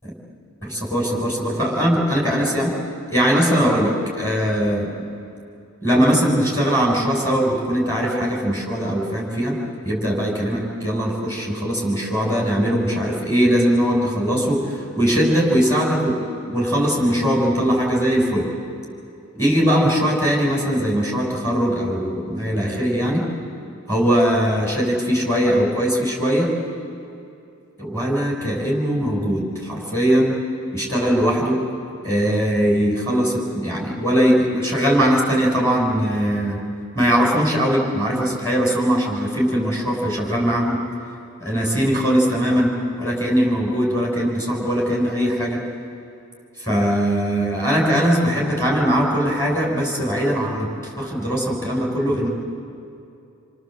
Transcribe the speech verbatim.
صفر صفر صفر. فانا انا كانس يعني يعني مثلا اقول لك آه لما مثلا بنشتغل على مشروع سوا وتكون انت عارف حاجه في المشروع ده او فاهم فيها، يبدا بقى يكلمك يلا نخش نخلص المشروع ده نعمله مش عارف ايه، لازم نقعد نخلصه ويشدك ويساعدك ونخلص المشروع ونطلع حاجه زي الفل. يجي بقى مشروع تاني مثلا زي مشروع التخرج او ما الى اخره، يعني هو شادد فيه شويه او كويس فيه شويه ولا كانه موجود حرفيا، يشتغل لوحده آه يخلص يعني، ولا شغال مع ناس تانية طبعا آه ما يعرفهمش قوي معرفه سطحيه، بس هم عشان عارفين في المشروع فيشغال معاهم، ناسيني خالص تماما ولا كاني موجود ولا كاني صاحب ولا كان اي حاجه. فانا كأنس بحب اتعامل معاهم كل حاجه، بس بعيدا عن نطاق الدراسه والكلام ده كله،